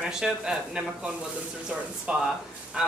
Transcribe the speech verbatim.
Premiership at Nemacolin Woodlands Resort and Spa. Um,